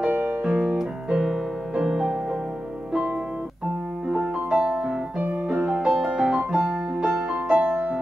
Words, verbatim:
(no speech)